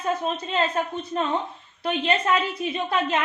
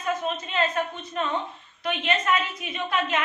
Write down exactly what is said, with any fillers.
ऐसा सोच रही है, ऐसा कुछ ना हो। तो ये सारी चीजों का ज्ञान